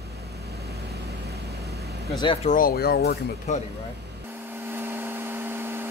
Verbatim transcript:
Because after all, we are working with putty, right?